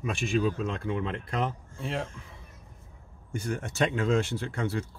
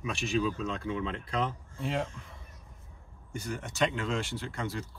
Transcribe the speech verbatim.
much as you would with like an automatic car. Yeah. This is a Techno version, so it comes with